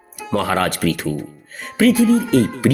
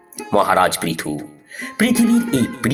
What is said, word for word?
মহারাজ পৃথু, পৃথিবীর এই